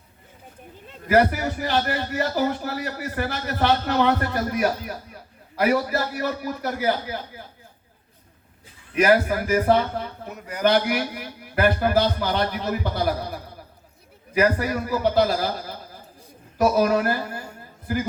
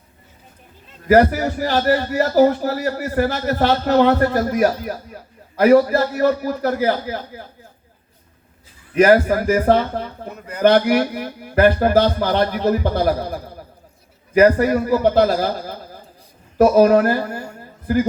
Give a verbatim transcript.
जैसे उसने आदेश दिया तो हुस्न अपनी सेना के साथ में वहां से चल दिया, अयोध्या की ओर कूच कर गया। यह संदेशा उन बैरागी वैष्णव दास महाराज जी को भी पता लगा। जैसे ही उनको पता लगा तो उन्होंने श्री